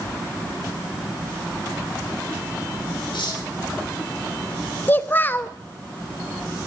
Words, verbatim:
Igual.